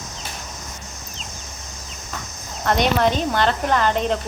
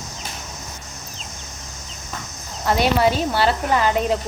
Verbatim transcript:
அதே மாதிரி மரத்தில் அடைகிற